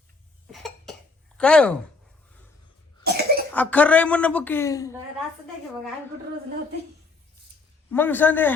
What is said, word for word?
काय हो अखर आहे म्हण बघ की असं नाही की बघा आम्ही कुठं रोज लावते मग सांगे